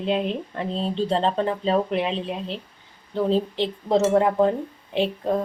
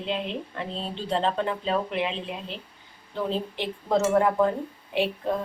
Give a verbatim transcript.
आहे आणि दुधाला पण आपल्या उकळी आलेली आहे. दोन्ही एक बरोबर आपण एक